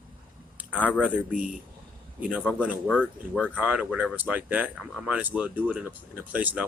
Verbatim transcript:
I'd rather be, you know, if I'm going to work and work hard or whatever it's like that, I, I might as well do it in a, in a place that I